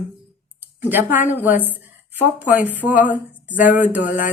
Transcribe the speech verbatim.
Japan was four point four zero dollars.